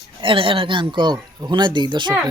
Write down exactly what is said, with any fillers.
এটা এটা গান কও শোনাই দিই দর্শক।